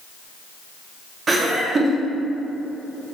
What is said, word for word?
(no speech)